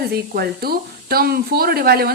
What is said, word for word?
is equal to term four value